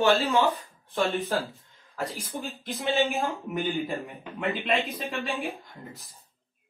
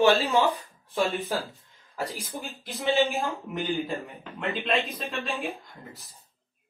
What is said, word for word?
Volume of solution. अच्छा, इसको किस में लेंगे हम, मिलीलीटर में, मल्टीप्लाई किससे कर देंगे, हंड्रेड से।